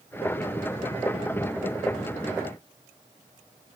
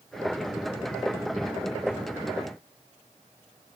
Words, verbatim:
(no speech)